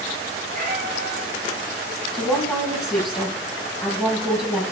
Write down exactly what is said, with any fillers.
to one line of soup stock and one quart of lemon.